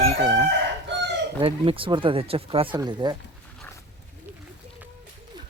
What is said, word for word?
ಅಂತ red mix ಬರ್ತದೆ, H F ಕ್ರಾಸಲ್ಲಿದೆ.